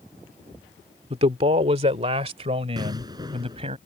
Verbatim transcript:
But the ball was at last thrown in when the parent